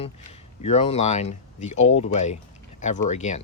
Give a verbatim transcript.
your own line the old way ever again.